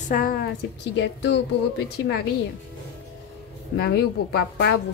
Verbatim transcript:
Ça, ces petits gâteaux pour vos petits maris. Marie ou pour papa, vous